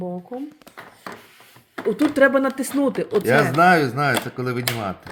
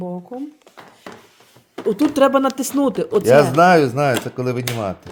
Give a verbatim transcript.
Боком. Отут треба натиснути. Оце. Я знаю, знаю, це коли винімати.